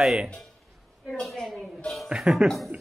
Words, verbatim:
है